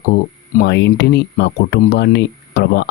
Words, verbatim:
మా ఇంటిని మా కుటుంబాన్ని ప్రభా